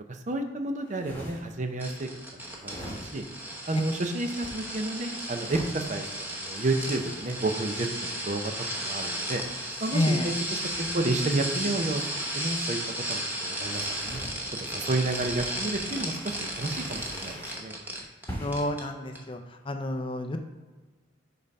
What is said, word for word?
とか、そういったものであればね、始めやすいかと思いますし、あの、初心者向けのね、あの、エクササイズ、YouTube でね、ごふん、じゅっぷんの動画とかもあるので、まあ、もしね、ちょっとした健康で一緒にやってみようよってね、そういったこともちょっとございますので、ちょっと誘いながらやってみるっていうのも少し楽しいかもしれないですね。そうなんですよ。あの、よ